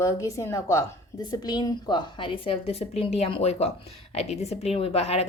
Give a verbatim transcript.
ꯒꯤꯁꯤꯅꯀꯣ discipline ꯀꯣ ꯍꯥꯏꯗꯤ self ꯗꯤꯁꯤꯄ꯭ꯂꯤꯟꯗꯤ ꯌꯥꯝ ꯑꯣꯏꯀꯣ ꯍꯥꯏꯗꯤ ꯗꯤꯁꯤꯄ꯭ꯂꯤꯟ ꯑꯣꯏꯕ ꯍꯥꯏꯔꯒ